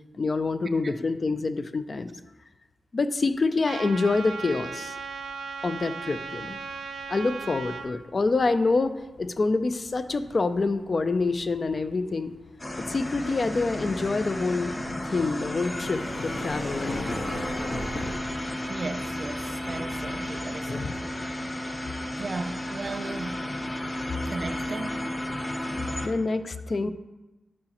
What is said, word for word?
and you all want to do different things at different times. But secretly, I enjoy the chaos of that trip, you know. I look forward to it. Although I know it's going to be such a problem, coordination and everything. But secretly, I think I enjoy the whole thing, the whole trip, the travel and everything. Yes, yes, that is so true. That is so true. Yeah, well, the next thing. The next thing